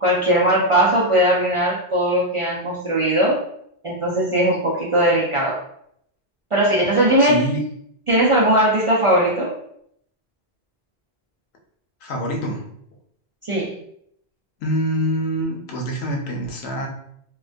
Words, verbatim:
Cualquier mal paso puede arruinar todo lo que han construido, entonces sí es un poquito delicado. Pero sí, entonces dime, Sí, ¿tienes algún artista favorito? favorito. Sí. Mm, pues déjame pensar.